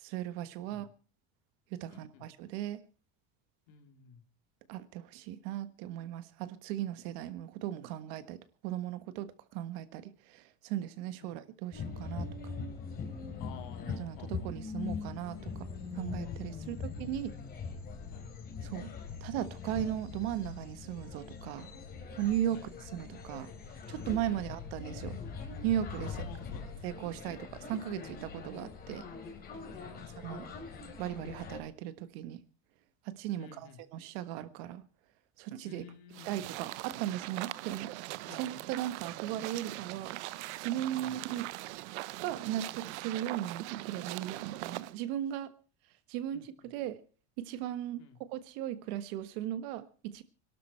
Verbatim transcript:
据える場所は豊かな場所であってほしいなって思います。あと次の世代のことも考えたりとか、子供のこととか考えたりするんですよね。将来どうしようかなとか、ああ、なるその後ほど。どこに住もうかなとか考えたりするときに、そう、ただ都会のど真ん中に住むぞとか、ニューヨークに住むとか、ちょっと前まであったんですよ。ニューヨークでせ成功したいとか、さんかげついたことがあって、そのバリバリ働いてる時に、あっちにも感染の死者があるから、そっちで行きたいとかあったんですね。でも、そういったなんか憧れよりかは、自分が納得するように生きればいいやみたいな。自分が、自分軸で一番心地よい暮らしをするのが一